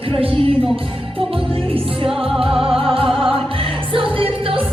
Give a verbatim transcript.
Країно, помолися за тих, хто